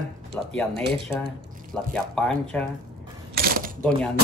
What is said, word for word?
la tía Nesha, la tía Pancha, doña